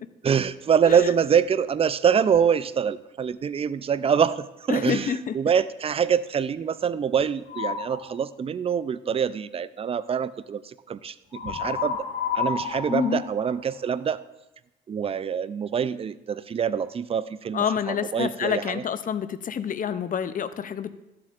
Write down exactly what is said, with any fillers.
فأنا لازم أذاكر، أنا أشتغل وهو يشتغل، إحنا الاتنين إيه بنشجّع بعض. وبقت حاجة تخلّيني مثلًا الموبايل يعني أنا اتخلّصت منه بالطريقة دي، لإن أنا فعلًا كنت بامسكه كان بيشتتني مش عارف أبدأ، أنا مش حابب أبدأ اهم. أو أنا مكسل أبدأ، والموبايل ده ده فيه لعبة لطيفة، في فيلم آه، ما أشوفه أنا على لسه الموبايل، في أي هاسألك، يعني أنت حاجة. أصلًا بتتسحب لإيه على الموبايل؟ إيه أكتر حاجة بت